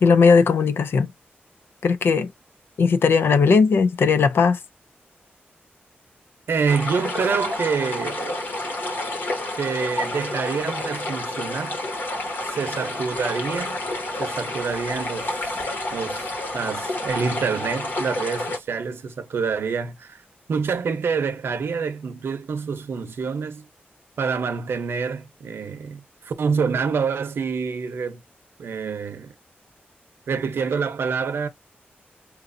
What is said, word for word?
y los medios de comunicación? ¿Crees que incitarían a la violencia, incitarían a la paz? Eh, yo creo que, que dejarían de funcionar, se saturaría, se saturarían los, los- las- el internet, las redes sociales, se saturaría. Mucha gente dejaría de cumplir con sus funciones para mantener eh, funcionando, ahora sí, re- eh, repitiendo la palabra